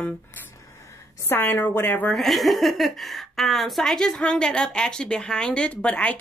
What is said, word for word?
um, sign or whatever. um, so I just hung that up actually behind it, but I